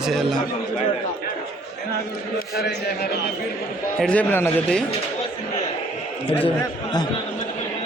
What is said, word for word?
ఎటు చెప్పిన అన్న జత ఎటు చెప్పి